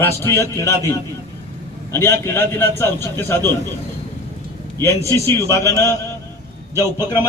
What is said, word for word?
राष्ट्रीय क्रीडा दिन आणि या क्रीडा दिनाचं औचित्य साधून एनसीसी विभागानं ज्या उपक्रम